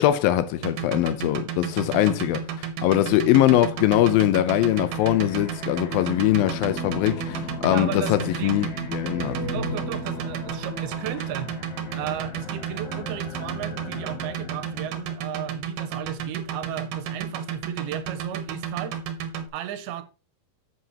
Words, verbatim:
Software hat sich halt verändert, so. Das ist das Einzige. Aber dass du immer noch genauso in der Reihe nach vorne sitzt, also quasi wie in einer scheiß Fabrik, ähm, das, das hat sich nie geändert. Doch, doch, doch, das, das, es könnte. Äh, es gibt genug Unterrichtsformen, die dir auch beigebracht werden, äh, wie das alles geht, aber das Einfachste für die Lehrperson ist halt, alles schaut